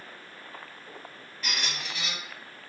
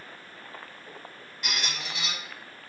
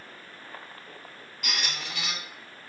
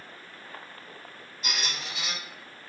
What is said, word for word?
(no speech)